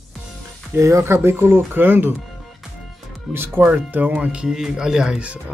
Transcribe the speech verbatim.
E aí eu acabei colocando o esquartão aqui, aliás,